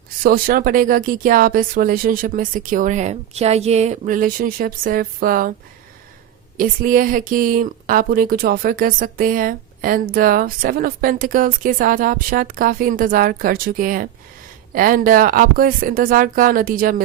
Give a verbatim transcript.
सोचना पड़ेगा कि क्या आप इस रिलेशनशिप में सिक्योर हैं, क्या ये रिलेशनशिप सिर्फ इसलिए है कि आप उन्हें कुछ ऑफर कर सकते हैं। एंड सेवन ऑफ पेंटिकल्स के साथ आप शायद काफी इंतजार कर चुके हैं एंड uh, आपको इस इंतजार का नतीजा मिल